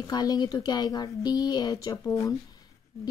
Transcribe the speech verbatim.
निकालेंगे तो क्या आएगा, डी एच अपॉन